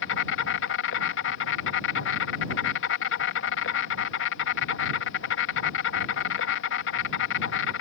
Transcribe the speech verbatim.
(no speech)